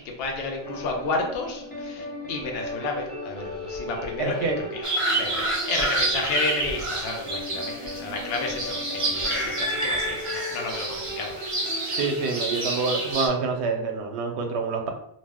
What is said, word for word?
que puedan llegar incluso a cuartos, y Venezuela, a ver, a ver si va primero, que creo que el repechaje debería pasar tranquilamente. O sea, la clave es eso, que el repechaje que va a ser, no lo veo complicado. Sí, sí, no, yo tampoco, bueno, es que no sé, no, no encuentro un local.